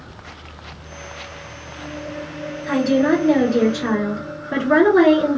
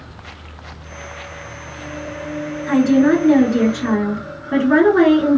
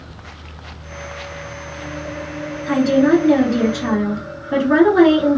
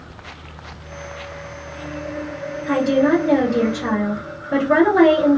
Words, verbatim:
I do not know, dear child, but run away and